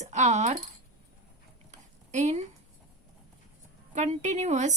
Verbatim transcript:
are in continuous